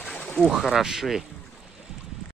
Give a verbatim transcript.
Ух, хороши.